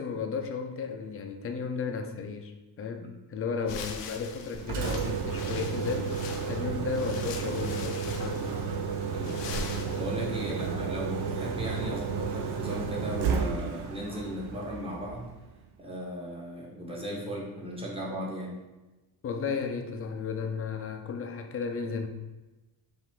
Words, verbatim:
ما بقدرش اقوم تا- يعني تاني يوم ده من على السرير، فاهم؟ اللي هو لو بقالي فترة كبيرة مش كويس ده، تاني يوم ده ما بقدرش اقوم. بقول لك ايه، لا لو تحب يعني نظبط نظام كده وننزل نتمرن مع بعض، آه يبقى زي الفل نشجع بعض يعني. والله يا ريت يا صاحبي، بدل ما كل حاجة كده بينزل